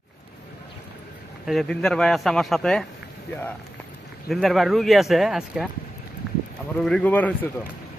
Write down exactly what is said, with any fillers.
এই যে দিলদার ভাই আছে আমার সাথে। দিলদার ভাই রুগী আছে আজকে, আমার রোগ রিকভার হয়েছে তো।